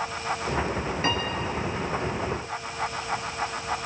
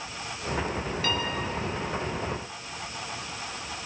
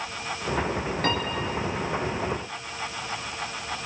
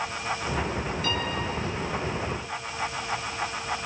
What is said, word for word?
(no speech)